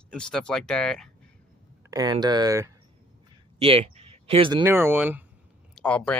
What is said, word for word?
and stuff like that. And uh, yeah, here's the newer one, all brand